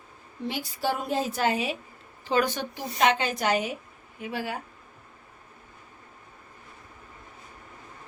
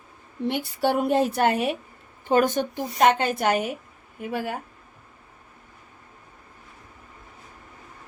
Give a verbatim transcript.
Mix करून घ्यायचं आहे. थोडंसं तूप टाकायचं आहे. हे बघा,